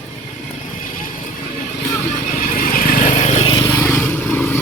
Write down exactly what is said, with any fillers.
(no speech)